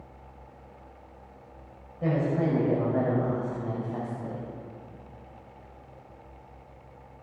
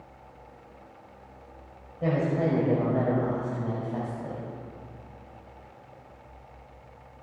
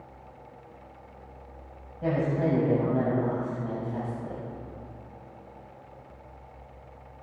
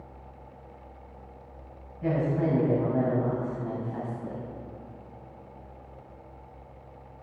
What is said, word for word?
There is plenty of momentum loss in manifestly.